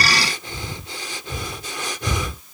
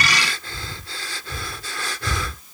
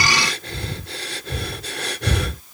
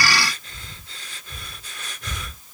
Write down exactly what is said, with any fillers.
(no speech)